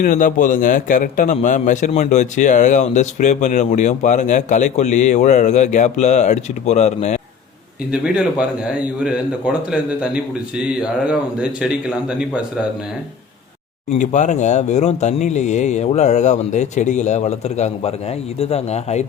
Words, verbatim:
இருந்தால் போதுங்க, கரெக்டாக நம்ம மெஷர்மெண்ட் வச்சு அழகாக வந்து ஸ்ப்ரே பண்ணிட முடியும். பாருங்கள் களைக்கொல்லியை எவ்வளோ அழகாக கேப்பில் அடிச்சுட்டு போகிறாருன்னு. இந்த வீடியோவில் பாருங்கள் இவர் இந்த குளத்துலேருந்து தண்ணி பிடிச்சி அழகாக வந்து செடிக்கெல்லாம் தண்ணி பாய்ச்சுறாருன்னு. இங்கே பாருங்கள் வெறும் தண்ணியிலேயே எவ்வளோ அழகாக வந்து செடிகளை வளர்த்துருக்காங்க பாருங்கள். இதுதாங்க ஹைட்